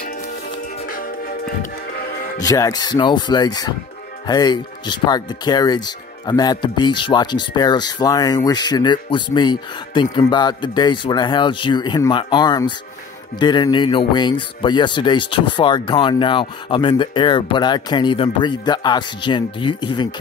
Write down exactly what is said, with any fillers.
Jack Snowflakes. Hey, just park the carriage. I'm at the beach watching sparrows flying, wishing it was me. Thinking about the days when I held you in my arms. Didn't need no wings, but yesterday's too far gone now. I'm in the air, but I can't even breathe the oxygen. Do you even care?